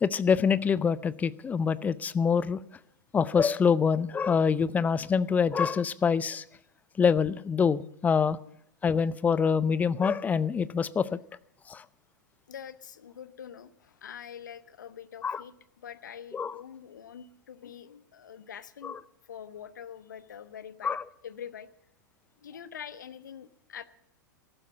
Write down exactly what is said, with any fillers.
It's definitely got a kick, but it's more of a slow burn. Uh, you can ask them to adjust the spice level, though. Uh, I went for a medium hot and it was perfect. That's good to know. I like a bit of heat, but I don't want to be uh, gasping for water with a very bite, every bite. Did you try anything